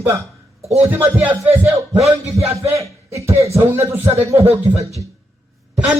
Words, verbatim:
ቆትመት ያፈሰ ሆንግት ያፈ እከ ሰውነቱ ሰደግሞ ሆግ ፈጅ